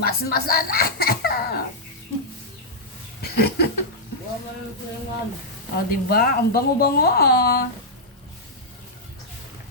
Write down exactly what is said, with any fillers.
Mas-masan. O, diba? Ang bango-bango.